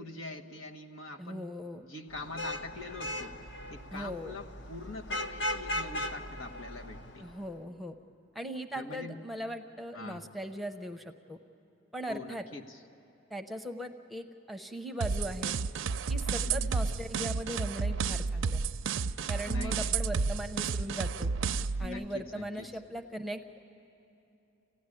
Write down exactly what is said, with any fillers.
ऊर्जा येते आणि मग आपण हो. जे कामात अटकलेलो असतो, ते काम मला हो. पूर्ण करण्याची एक नवीन ताकद आपल्याला भेटते. हो, हो. आणि ही तर म्हणजे ताकद मला वाटतं हां. नॉस्टॅल्जियाच देऊ शकतो. पण हो, अर्थात नक्कीच. त्याच्यासोबत एक अशीही बाजू आहे, की सतत नॉस्टॅल्जियामध्ये रमणंही फार चांगलं नाही. कारण मग नाही. आपण वर्तमान विसरून जातो आणि नक्कीच, वर्तमानाशी नक्कीच. आपला कनेक्ट